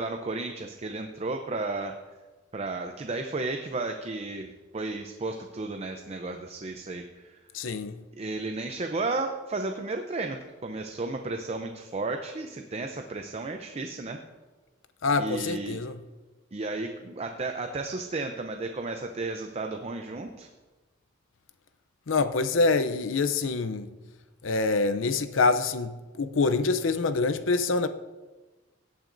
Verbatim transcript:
lá no Corinthians, que ele entrou pra... pra que daí foi aí que, vai, que foi exposto tudo, né, esse negócio da Suíça aí. Sim. Ele nem chegou a fazer o primeiro treino, porque começou uma pressão muito forte, e se tem essa pressão é difícil, né? Ah, e, com certeza. E aí até, até sustenta, mas daí começa a ter resultado ruim junto. Não, pois é, e, e assim, é, nesse caso, assim, o Corinthians fez uma grande pressão, né?